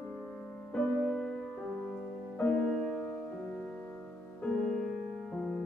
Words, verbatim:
(no speech)